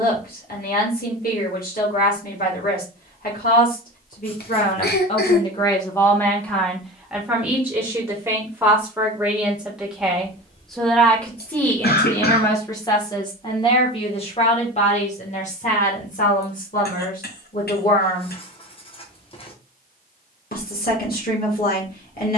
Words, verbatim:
looked, and the unseen figure which still grasped me by the wrist had caused to be thrown open the graves of all mankind, and from each issued the faint phosphoric radiance of decay, so that I could see into the innermost recesses, and there view the shrouded bodies in their sad and solemn slumbers with the worm. The second stream of light, and